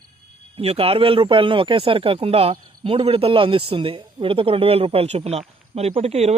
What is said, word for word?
ఈ యొక్క ఆరు వేల రూపాయలను ఒకేసారి కాకుండా మూడు విడతల్లో అందిస్తుంది. విడతకు రెండు వేల రూపాయల చొప్పున. మరి ఇప్పటికే ఇరవై